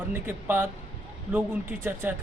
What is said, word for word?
मरने के बाद लोग उनकी चर्चा